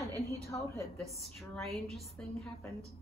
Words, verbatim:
And he told her the strangest thing happened.